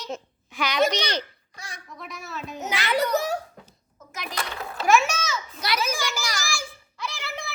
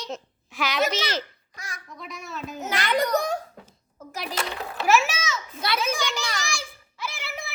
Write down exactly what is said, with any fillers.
happy ఒకటన పడ్డది నాలుగు ఒకటి రెండు రెండు అరే రెండు